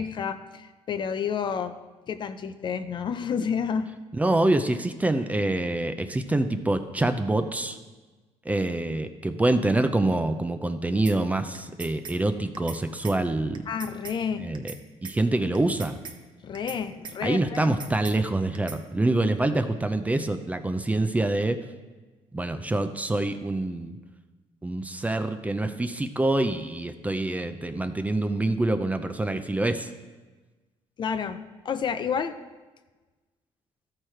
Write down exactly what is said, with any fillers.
pareja, pero digo, qué tan chiste es, ¿no? O sea... No, obvio, si existen, eh, existen tipo chatbots eh, que pueden tener como, como contenido más eh, erótico, sexual, ah, re. Eh, y gente que lo usa. Re, re, Ahí no re. estamos tan lejos de Her. Lo único que le falta es justamente eso, la conciencia de, bueno, yo soy un, un ser que no es físico y estoy eh, manteniendo un vínculo con una persona que sí lo es. Claro, o sea, igual